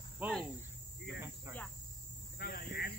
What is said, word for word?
Whoa. You guys, yeah. Yeah.